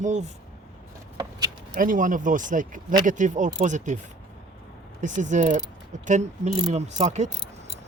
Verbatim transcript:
move any one of those, like negative or positive. This is a ten millimeter socket.